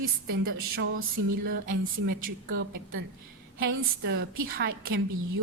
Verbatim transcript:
This standard shows similar and symmetrical pattern. Hence, the peak height can be used